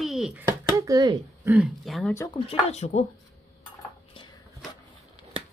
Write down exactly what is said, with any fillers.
흙을 양을 조금 줄여주고